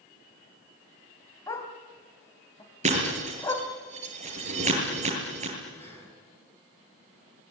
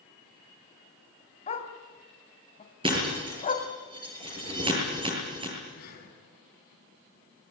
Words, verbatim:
(no speech)